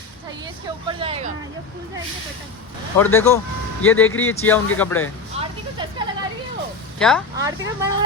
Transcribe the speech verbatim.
अच्छा ये इसके ऊपर जाएगा। हाँ, ये फुल जाएंगे बटन। और देखो ये देख रही है चिया उनके कपड़े। आरती को चस्का लगा रही है वो। क्या आरती को